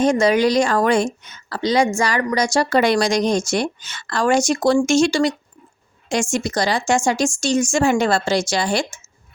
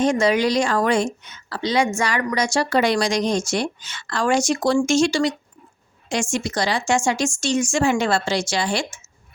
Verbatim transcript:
हे दळलेले आवळे आपल्याला जाड बुडाच्या कढईमध्ये घ्यायचे। आवळ्याची कोणतीही तुम्ही रेसिपी करा त्यासाठी स्टीलचे भांडे वापरायचे आहेत।